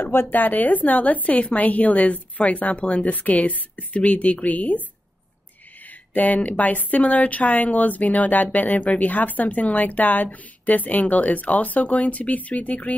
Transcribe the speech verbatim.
what that is. Now let's say if my heel is, for example, in this case, three degrees. Then by similar triangles, we know that whenever we have something like that, this angle is also going to be three degrees.